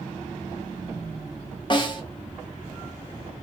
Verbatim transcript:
(no speech)